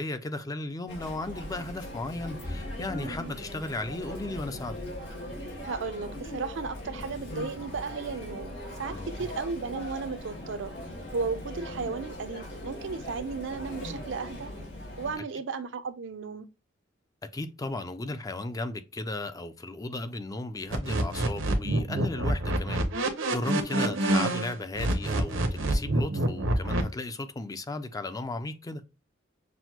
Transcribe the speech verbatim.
هي كده خلال اليوم لو عندِك بقى هدف معيّن يعني حابة تشتغلي عليه قولي لي وأنا أساعدِك. هاقول لك بصراحة أنا أكتر حاجة بتضايقني بقى هي النوم، ساعات كتير أوي بانام وأنا متوترة، هو وجود الحيوان الأليف ممكن يساعدني إن أنا أنام بشكل أهدى؟ وأعمل أكي إيه بقى معاه قبل النوم؟ أكيد طبعًا وجود الحيوان جنبِك كده أو في الأوضة قبل النوم بيهدّي الأعصاب وبيقلل الوحدة كمان، جرّبي كده تلعبوا لعبة هادي أو تلمسيه بلطف وكمان هتلاقي صوتهم بيساعدِك على نوم عميق كده.